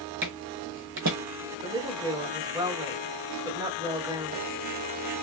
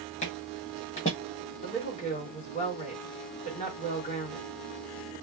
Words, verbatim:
The little girl was well-read, but not well-grounded.